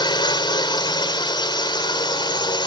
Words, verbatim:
(no speech)